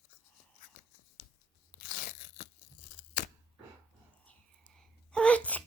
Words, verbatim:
Evet,